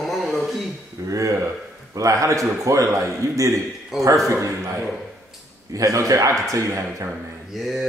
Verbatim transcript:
I'm on low key. Yeah. But like, how did you record it? Like, you did it oh, perfectly. Oh, like, oh. you had no camera. I could tell you had a cameraman. Yeah.